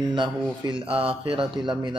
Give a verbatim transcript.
innahu fil akhirati lamina